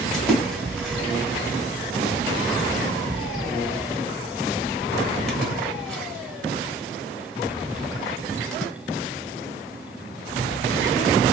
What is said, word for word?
(no speech)